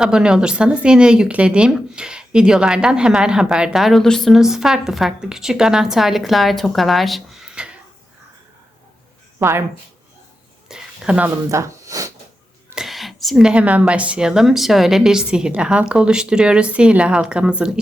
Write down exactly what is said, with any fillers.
abone olursanız yeni yüklediğim videolardan hemen haberdar olursunuz. Farklı farklı küçük anahtarlıklar, tokalar var kanalımda. Şimdi hemen başlayalım. Şöyle bir sihirli halka oluşturuyoruz. Sihirli halkamızın